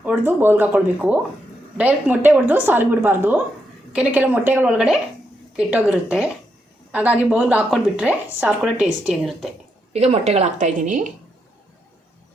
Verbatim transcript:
ಒಡೆದು ಬೌಲ್ಗೆ ಹಾಕ್ಕೊಳ್ಬೇಕು. ಡೈರೆಕ್ಟ್ ಮೊಟ್ಟೆ ಒಡೆದು ಸಾಲು ಬಿಡಬಾರ್ದು. ಕೆಲವು ಕೆಲವು ಮೊಟ್ಟೆಗಳ ಒಳಗಡೆ ಕೆಟ್ಟೋಗಿರುತ್ತೆ. ಹಾಗಾಗಿ ಬೌಲ್ಗೆ ಹಾಕ್ಕೊಂಡ್ಬಿಟ್ರೆ ಸಾರು ಕೂಡ ಟೇಸ್ಟಿಯಾಗಿರುತ್ತೆ. ಈಗ ಮೊಟ್ಟೆಗಳು ಹಾಕ್ತಾಯಿದ್ದೀನಿ.